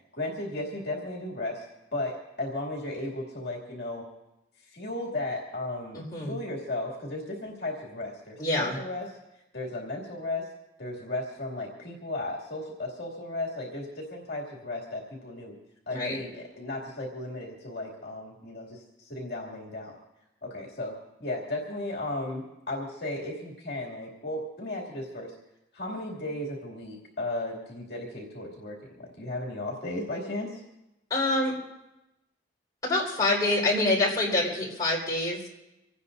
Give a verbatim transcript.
Granted, yes, you definitely do rest, but as long as you're able to, like, you know, fuel that, um fuel Mhm. yourself 'cause there's different types of rest. There's Yeah. physical rest, there's a mental rest, there's rest from, like, people, uh, social a social rest, like, there's different types of rest that people knew uh, Right. need, eh, not just, like, limited to, like, um, you know, just sitting down, laying down. Okay, so, yeah, definitely, um, I would say if you can, like well, let me ask you this first. How many days of the week, uh, do you dedicate towards working? Like, do you have any off days by chance? Um about five days I mean, I definitely dedicate five days.